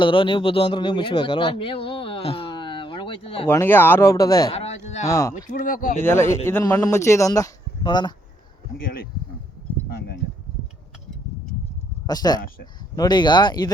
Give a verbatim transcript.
ನೀವು ಬುದ್ದು ಅಂದ್ರೆ ನೀವು ಮುಚ್ಚಬೇಕಲ್ವ ಒಣಗೆ ಆರು ಹೋಗ್ಬಿಟ್ಟದೆ ಹಾಂ ಇದೆಲ್ಲ ಇದನ್ನ ಮಣ್ಣು ಮುಚ್ಚಿ ಇದೊಂದ ನೋಡೋಣ ಅಷ್ಟೇ ನೋಡಿ ಈಗ ಇದು